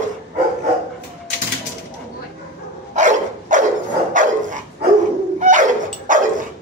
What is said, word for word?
(no speech)